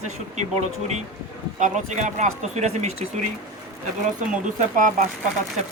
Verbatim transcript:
শুটকি বড় ছুরি, তারপর হচ্ছে এখানে আপনার আস্ত ছুরি আছে, মিষ্টি ছুরি, তারপর হচ্ছে মধু চাপা, বাঁশপাতা চাপা।